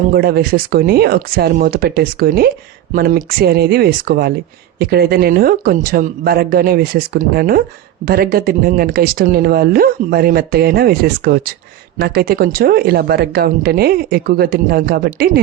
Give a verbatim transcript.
కూడా వేసేసుకొని ఒకసారి మూత పెట్టేసుకొని మనం మిక్సీ అనేది వేసుకోవాలి. ఇక్కడైతే నేను కొంచెం బరగ్గానే వేసేసుకుంటున్నాను. బరగ్గా తినడం కనుక ఇష్టం లేని వాళ్ళు మరీ మెత్తగైనా వేసేసుకోవచ్చు. నాకైతే కొంచెం ఇలా బరగ్గా ఉంటేనే ఎక్కువగా తింటాం కాబట్టి